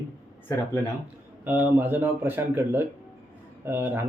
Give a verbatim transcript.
Sir आपलं नाव? माझं नाव प्रशांत कडलक, राहणार